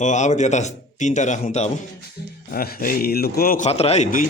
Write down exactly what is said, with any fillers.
हो अब त्यो त तीनटा राखौँ त अब ए लुको खतरा है दुई